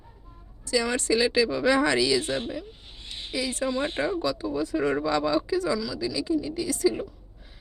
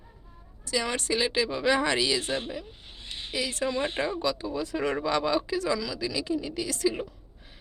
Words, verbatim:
যে আমার ছেলেটা এভাবে হারিয়ে যাবে। এই জামাটা গত বছর ওর বাবা ওকে জন্মদিনে কিনে দিয়েছিল।